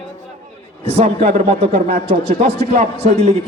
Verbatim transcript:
নিজাম ক্লাবের মধ্যকার ম্যাচ চলছে। দশটি ক্লাব সৌদি লিগে